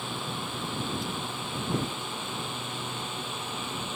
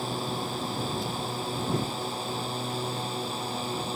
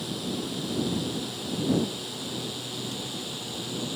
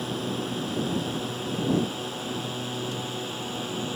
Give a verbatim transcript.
(no speech)